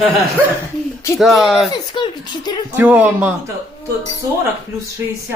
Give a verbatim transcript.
Так. Сколько? четыре? Тёма. Тут сорок плюс шестьдесят.